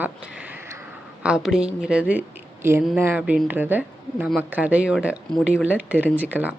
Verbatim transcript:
அப்படிங்கிறது என்ன அப்படின்றத நம்ம கதையோட முடிவில் தெரிஞ்சுக்கலாம்.